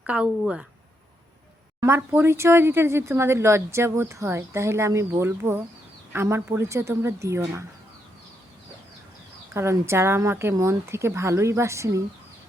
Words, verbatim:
কাউয়া। আমার পরিচয় দিতে যদি তোমাদের লজ্জাবোধ হয় তাহলে আমি বলবো আমার পরিচয় তোমরা দিও না, কারণ যারা আমাকে মন থেকে ভালোই বাসেনি